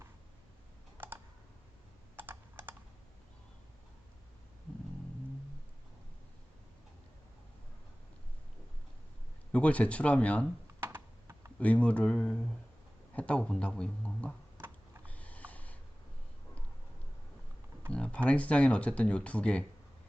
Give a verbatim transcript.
이걸 제출하면 의무를 했다고 본다고 있는 건가? 발행시장에는 어쨌든 요 두 개